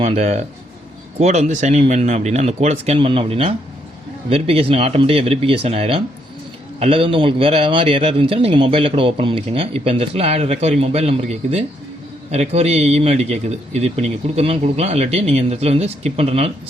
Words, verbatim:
அந்த கோடை வந்து சைனிங் பண்ணணும் அப்படின்னா அந்த கோடை ஸ்கேன் பண்ணோம் அப்படின்னா வெரிஃபிகேஷன் ஆட்டோமேட்டிக்காக வெரிஃபிகேஷன் ஆயிடும். அல்லது வந்து உங்களுக்கு வேறு மாதிரி எரர் இருந்துச்சுன்னா நீங்கள் மொபைலில் கூட ஓப்பன் பண்ணிக்கோங்க. இப்போ இந்த இடத்துல ஆட் ரெக்கவரி மொபைல் நம்பர் கேட்குது, ரெக்கவரி இமெயில் ஐடி கேட்குது. இது இப்போ நீங்கள் கொடுக்குறதுனாலும் கொடுக்கலாம், இல்லாட்டி நீங்கள் இந்த இடத்துல வந்து ஸ்கிப் பண்ணுறதுனால